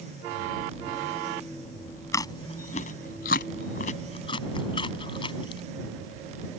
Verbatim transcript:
(no speech)